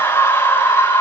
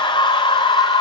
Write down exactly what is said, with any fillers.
(no speech)